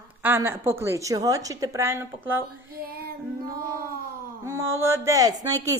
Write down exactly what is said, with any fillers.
А поклич його, чи ти правильно поклав? Єнот. Молодець. На який